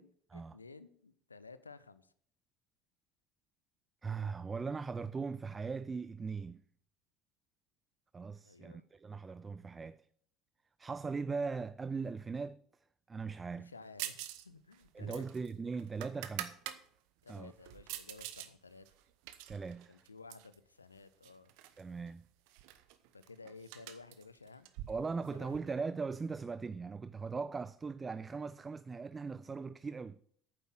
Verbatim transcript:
اه. اتنين تلاتة خمسة. هو اللي انا حضرتهم في حياتي اتنين. خلاص يعني ايوه. ده اللي انا حضرتهم في حياتي. حصل ايه بقى قبل الالفينات؟ انا مش مش عارف. عارف. انت قلت اتنين تلاتة خمسة. اه. تمام يا باشا، الإجابة الصح تلاتة. تلاتة. كان في واحدة في التسعينات اه. تمام. فكده ايه، فرق واحد يا باشا ها. والله انا كنت هقول تلاتة بس انت سبقتني، يعني كنت هتوقع، أصل قلت يعني خمس خمس نهائيات ان احنا نخسره دول كتير قوي.